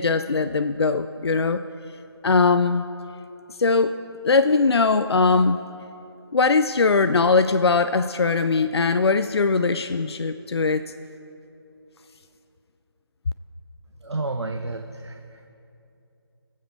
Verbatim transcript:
just let them go, you know. Um, so let me know, um, what is your knowledge about astronomy and what is your relationship to it? Oh my god.